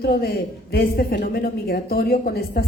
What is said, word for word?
Dentro de, de este fenómeno migratorio, con estas